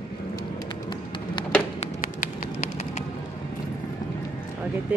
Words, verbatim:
上げて。